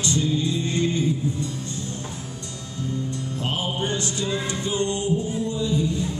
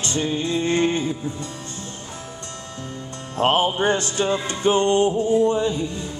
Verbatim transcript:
All dressed up to go away.